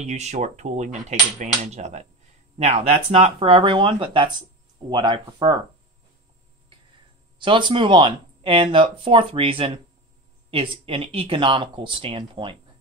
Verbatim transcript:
use short tooling and take advantage of it. Now, that's not for everyone, but that's what I prefer. So let's move on. And the fourth reason is an economical standpoint.